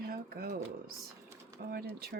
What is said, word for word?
How it goes. Oh, I didn't turn